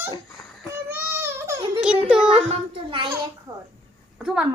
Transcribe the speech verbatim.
কিন্তু মাম্মাম তো নাই এখন তোমার